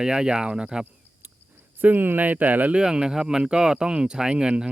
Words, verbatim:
ระยะยาวนะครับซึ่งในแต่ละเรื่องนะครับมันก็ต้องใช้เงินทั้ง